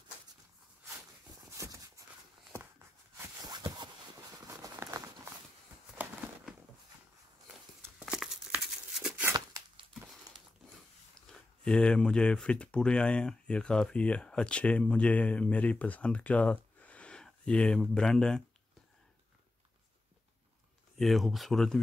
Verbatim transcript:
ये मुझे फिट पूरे आए हैं, ये काफ़ी अच्छे, मुझे मेरी पसंद का ये ब्रांड है, ये खूबसूरत